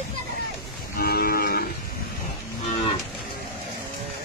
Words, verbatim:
(no speech)